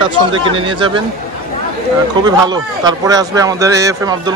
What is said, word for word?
কাছন থেকে কিনে নিয়ে যাবেন, খুবই ভালো। তারপরে আসবে আমাদের এ এফ এম আব্দুল